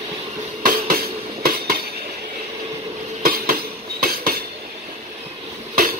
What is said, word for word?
(no speech)